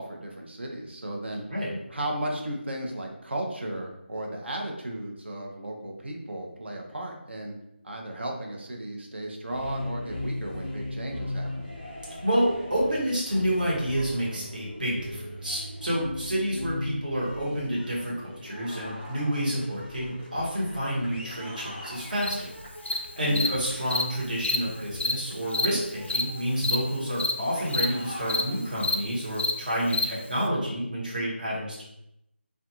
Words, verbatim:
for different cities. So then, Right. how much do things like culture or the attitudes of local people play a part in either helping a city stay strong or get weaker when big changes happen? Well, openness to new ideas makes a big difference. So, cities where people are open to different cultures and new ways of working often find new trade chances faster. And a strong tradition of business or risk taking means locals are often ready to start new companies or try new technology when trade patterns